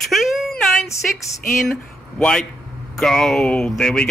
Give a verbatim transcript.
two ninety-six in white gold. There we go.